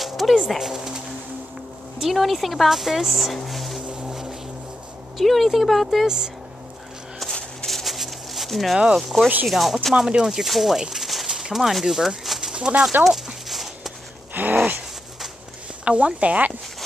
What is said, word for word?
What is that? Do you know anything about this? Do you know anything about this? No, of course you don't. What's Mama doing with your toy? Come on, Goober. Well, now don't. I want that.